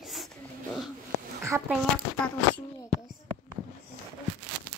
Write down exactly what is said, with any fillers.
guys. H P-nya aku taruh sini ya guys.